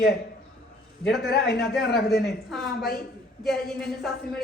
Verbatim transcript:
ਜਿਹੜਾ ਤੇਰਾ ਇੰਨਾ ਧਿਆਨ ਰੱਖਦੇ ਨੇ। ਹਾਂ ਬਾਈ ਜੇ ਜੀ ਮੈਨੂੰ ਸੱਸ ਮਿਲ